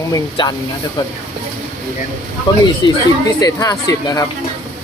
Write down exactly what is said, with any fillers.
เมืองจันทร์นะทุกคนก็มีสี่สิบพิเศษห้าสิบนะครับ